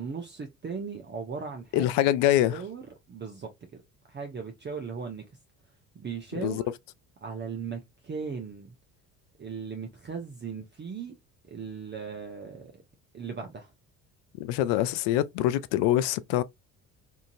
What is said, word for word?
النص التاني عبارة عن حاجة الحاجة الجاية. بتشاور بالظبط كده، حاجة بتشاور اللي هو النكست، بيشاور بالظبط. على المكان اللي متخزن فيه ال- اللي بعدها. يا باشا ده اساسيات بروجكت الاو اس بتاع.